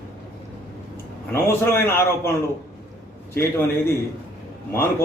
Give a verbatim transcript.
అనవసరమైన ఆరోపణలు చేయటం అనేది మానుకో